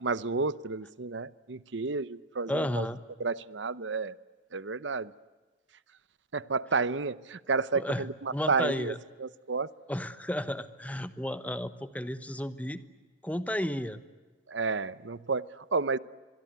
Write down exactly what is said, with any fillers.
umas ostras, assim, né? Um queijo, fazer uma Aham. ostra gratinada, é, é verdade. Uma tainha, o cara sai correndo com uma Uma tainha, tainha. assim, nas costas. Uma a apocalipse zumbi com tainha. É, não pode. Ó, mas